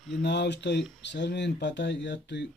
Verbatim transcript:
Yine avuçta sermeyin patay yattı.